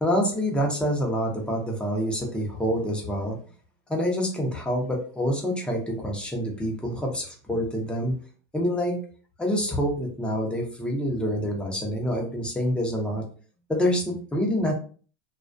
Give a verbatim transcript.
And honestly, that says a lot about the values that they hold as well. And I just can't help but also try to question the people who have supported them. I mean, like, I just hope that now they've really learned their lesson. I know I've been saying this a lot, but there's n- really not